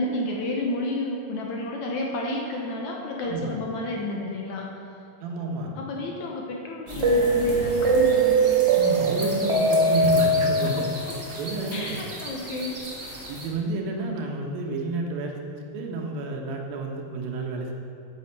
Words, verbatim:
நீங்க வேறு மொழி நபர்களோட நெறைய பழகியிருக்கிறதுனால, உங்களுக்கு அது ஆமா. சுலபமா தான் இருந்தது இல்லைங்களா? ஆமாமா. அப்ப வீட்ல உங்க பெற்றோர்கள் சொல்றதுல ஏதாவது ஆமா. அவங்களுக்கும் கொஞ்சம் புரியிற மாரி இருக்கும். ஏன்னா ஓகே. இது வந்து என்னன்னா, நாங்க வந்து வெளிநாட்ல வேலை செஞ்சுட்டு, நம்ப நாட்ல வந்து கொஞ்ச நாள் வேலை செஞ்சோம்.